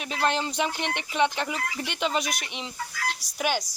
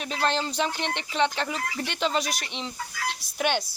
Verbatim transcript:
Bywają w zamkniętych klatkach lub gdy towarzyszy im stres.